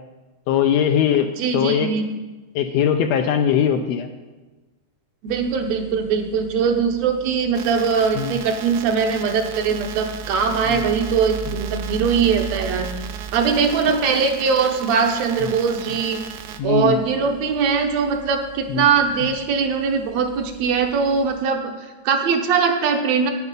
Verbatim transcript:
तो ये ही जी तो जी जी। एक एक हीरो की पहचान यही होती है। बिल्कुल बिल्कुल बिल्कुल, जो दूसरों की मतलब अ, इतने कठिन समय में मदद करे, मतलब काम आए, वही तो एक मतलब हीरो ही रहता है यार। अभी देखो ना, पहले के और सुभाष चंद्र बोस जी और ये हम्म। लोग भी हैं जो मतलब कितना हम्म। देश के लिए इन्होंने भी बहुत कुछ किया है, तो मतलब काफी अच्छा लगता है, प्रेरणा